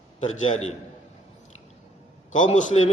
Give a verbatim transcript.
terjadi. Kaum muslimin